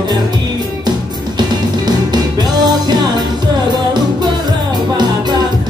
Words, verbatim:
ini. Belokkan sebelum perempatan,